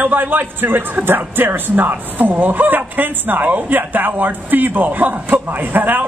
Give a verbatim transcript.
thy life to it. Thou darest not, fool. Thou canst not. Oh? Yet thou art feeble. Put my head out.